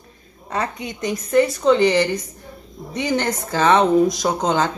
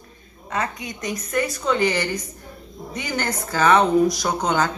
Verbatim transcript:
Aqui tem seis colheres de Nescau, um chocolate